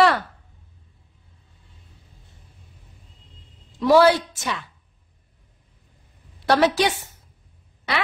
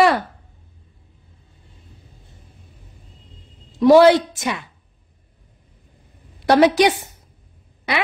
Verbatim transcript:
ମୋ ଇଚ୍ଛା ତମେ କିଏ